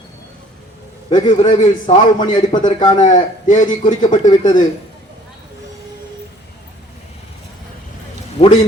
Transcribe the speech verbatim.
வெகு விரைவில் சாவு மணி அடிப்பதற்கான தேதி குறிக்கப்பட்டு விட்டது. முடிந்த